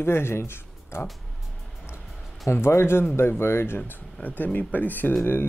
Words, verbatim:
divergente, tá? Convergent, divergent, é até meio parecido, ele